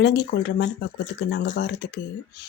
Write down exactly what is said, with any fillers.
விளங்கி கொள்கிற மாதிரி பக்குவத்துக்கு நாங்கள் வாரத்துக்கு